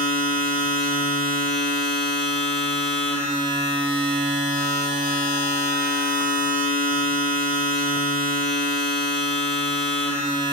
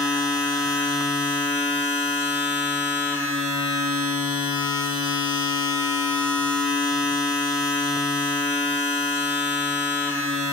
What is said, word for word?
(no speech)